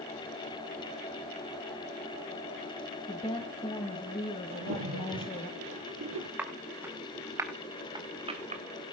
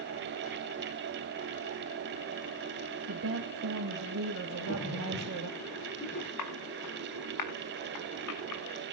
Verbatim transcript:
The black form of Lee was a little nauseated.